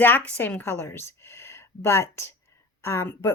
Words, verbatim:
exact same colors, but um, but